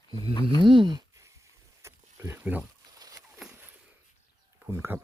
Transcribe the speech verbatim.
อืมพี่น้องพุ่นครับ